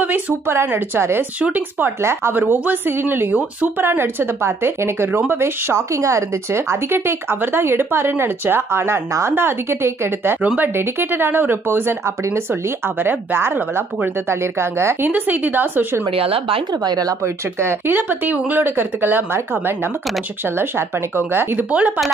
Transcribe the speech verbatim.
ரொம்பவே சூப்பரா நடிச்சாரு. ஷூட்டிங் ஸ்பாட்ல அவர் ஒவ்வொரு சீன்லயும் சூப்பரா நடிச்சதை பார்த்து எனக்கு ரொம்பவே ஷாக்கிங்கா இருந்துச்சு. அதிக டேக் அவர் தான் எடுப்பாருன்னு நினைச்சேன். ஆனா நான் தான் அதிக டேக் எடுத்த ரொம்ப டெடிகேட்டடான ஒரு பர்சன் அப்படின்னு சொல்லி அவரை வேற லெவலா புகழ்ந்து தள்ளியிருக்காங்க. இந்த செய்தி தான் சோசியல் மீடியால பயங்கர வைரலா போயிட்டு இருக்கு. இத பத்தி உங்களோட கருத்துக்களை மறக்காம நம்ம கமெண்ட் செக்ஷன்ல ஷேர் பண்ணிக்கோங்க. இது போல பல